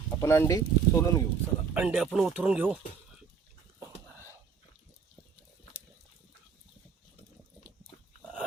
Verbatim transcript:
आपण अंडे सोलून घेऊ. चला अंडे आपण उतरून घेऊ.